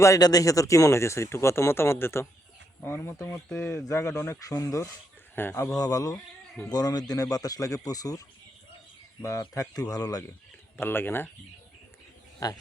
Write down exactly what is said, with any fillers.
বাড়িটা দেখে তোর কি মনে হইতেছে একটু কত মতামত দে তো। আমার মতামতে জায়গাটা অনেক সুন্দর, হ্যাঁ আবহাওয়া ভালো, গরমের দিনে বাতাস লাগে প্রচুর, বা থাকতেও ভালো লাগে। ভালো লাগে না?